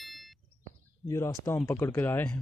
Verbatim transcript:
ये रास्ता हम पकड़ कर आए हैं।